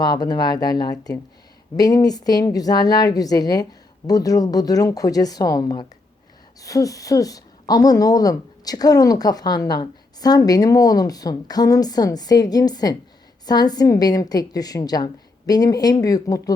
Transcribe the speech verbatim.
cevabını verdi Alaaddin. Benim isteğim güzeller güzeli Budrul Budur'un kocası olmak. Sus sus, aman oğlum, çıkar onu kafandan. Sen benim oğlumsun, kanımsın, sevgimsin. Sensin benim tek düşüncem. Benim en büyük mutluluğum